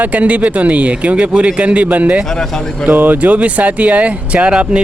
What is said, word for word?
कंदी पे तो नहीं है क्योंकि पूरी कंदी बंद है। तो जो भी साथी आए चार आपने